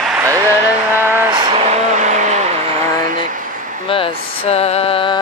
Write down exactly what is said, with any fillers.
Basa